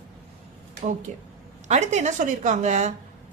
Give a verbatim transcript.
Okay, அடுத்து என்ன சொல்லியிருக்காங்க?